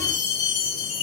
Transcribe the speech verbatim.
(no speech)